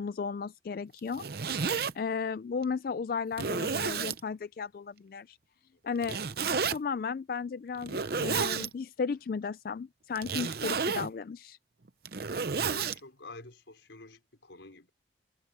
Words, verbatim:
olması gerekiyor. Ee, bu mesela uzaylılar da olabilir, yapay zeka da olabilir. Hani tamamen bence biraz e, histerik mi desem? Sanki histerik bir davranış. Çok ayrı sosyolojik bir konu gibi.